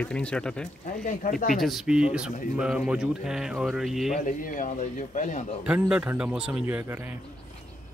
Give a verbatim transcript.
बेहतरीन सेटअप है। पिजन्स भी इस मौजूद हैं और ये ठंडा ठंडा मौसम एंजॉय कर रहे हैं।